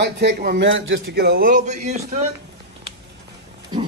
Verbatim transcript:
Might take them a minute just to get a little bit used to it.